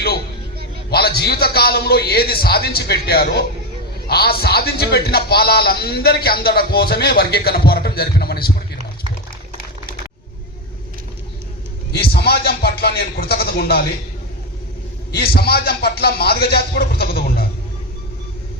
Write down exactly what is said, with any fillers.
వాళ్ళ జీవిత కాలంలో ఏది సాధించి పెట్టారో ఆ సాధించి పెట్టిన ఫలాలందరికీ అందడం కోసమే వర్గీకరణ పోరాటం జరిపిన మనిషి కూడా తీర్మానించుకోవాలి. ఈ సమాజం పట్ల నేను కృతజ్ఞతగా ఉండాలి, ఈ సమాజం పట్ల మాదిగ జాతి కూడా కృతజ్ఞతగా ఉండాలి.